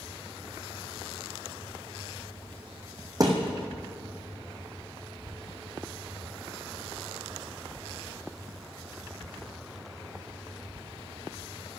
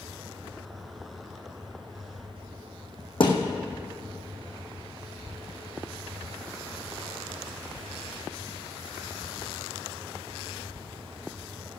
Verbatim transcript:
(no speech)